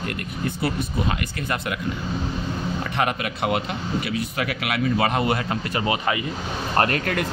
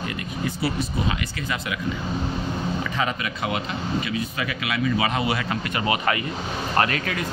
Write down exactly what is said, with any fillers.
ये देखिए इसको इसको हाँ इसके हिसाब से रखना है। अठारह पे रखा हुआ था क्योंकि अभी जिस तरह का क्लाइमेट बढ़ा हुआ है, टेम्परेचर बहुत हाई है और रेटेड